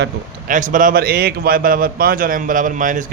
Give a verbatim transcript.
To. X बराबर एक, Y बराबर पाँच और एम बराबर माइनस